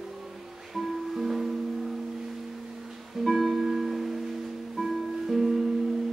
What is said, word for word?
(no speech)